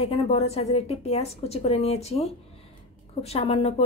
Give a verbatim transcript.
এখানে বড় সাইজের একটি পেঁয়াজ কুচি করে নিয়েছি, খুব সামান্য